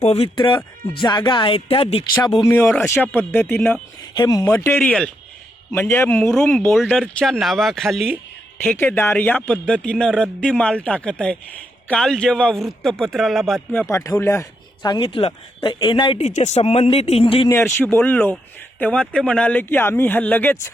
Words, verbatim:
पवित्र जागा आहे त्या दीक्षाभूमीवर अशा पद्धतीनं हे मटेरियल म्हणजे मुरुम बोल्डरच्या नावाखाली ठेकेदार या पद्धतीनं रद्दी माल टाकत आहे। काल जेव्हा वृत्तपत्राला बातम्या पाठवल्या सांगितलं तर एन आय टीचे संबंधित इंजिनियरशी बोललो तेव्हा ते म्हणाले की आम्ही हा लगेच